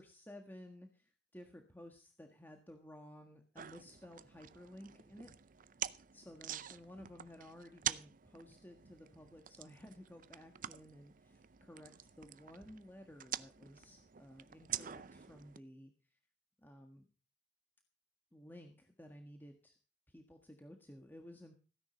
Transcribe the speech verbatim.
seven different posts that had the wrong, a misspelled hyperlink in it. So then, and one of them had already been posted to the public, so I had to go back in and correct the one letter that was uh, incorrect from the um, link that I needed people to go to. It was a